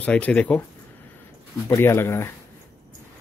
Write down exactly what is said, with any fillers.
Side से देखो, बढ़िया लग रहा है।